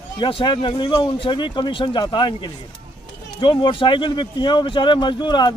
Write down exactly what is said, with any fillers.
या शहर नगली में, उनसे भी कमीशन जाता है इनके लिए। जो मोटरसाइकिल बिकती हैं वो बेचारे मजदूर आदमी